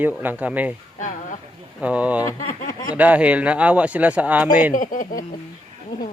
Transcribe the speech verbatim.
Tayo lang kami. Oo. Oo. Dahil naawa sila sa amin.